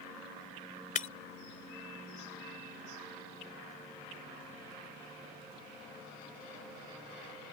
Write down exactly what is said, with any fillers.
(no speech)